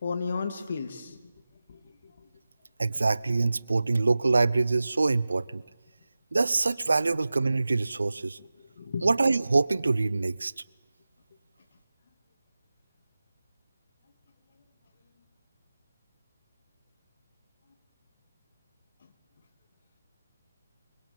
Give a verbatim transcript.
Ponions feels. Exactly, and supporting local libraries is so important. They're such valuable community resources. What are you hoping to read next?